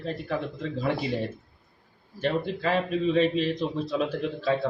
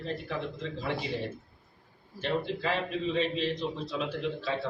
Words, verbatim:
कागदपत्र गहाळ केले आहेत, त्यावरती काय आपली विभागीय चौकशी चालू आहे, त्याच्यावर काय